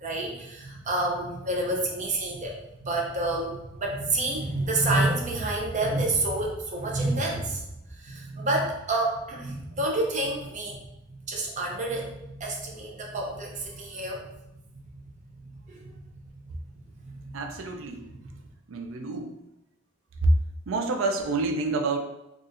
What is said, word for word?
right? Um, whenever we see them. But um, but see the science behind them is so so much intense. But uh, don't you think we just underestimate the complexity here? Absolutely. I mean, we do. Most of us only think about